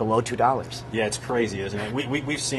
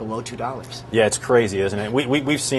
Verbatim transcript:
below two dollars. Yeah, it's crazy, isn't it? We, we, we've seen